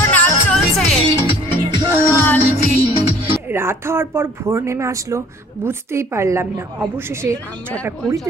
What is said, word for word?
নাচ চলছে। রাত হওয়ার পর ভোর নেমে আসলো, বুঝতেই পারলাম না। অবশেষে ছটা কুড়িতে